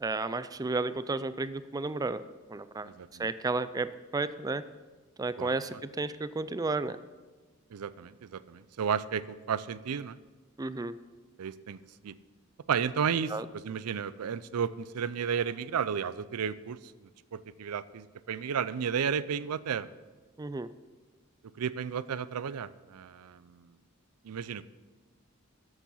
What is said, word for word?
há mais possibilidade de encontrares um emprego do que uma namorada, uma namorada. Se é Exatamente. aquela que é perfeita, né, então é com Claro, essa claro. que tens que continuar, né. Exatamente, exatamente. Se eu acho que é aquilo que faz sentido, não é? Uhum. É isso que tem que seguir. Opa, e então é isso. Pois Exato. imagina, antes de eu a conhecer, a minha ideia era emigrar. Aliás, eu tirei o curso de Desporto e Atividade Física para emigrar. A minha ideia era ir para a Inglaterra. Uhum. Eu queria ir para a Inglaterra trabalhar. Ahm, imagina,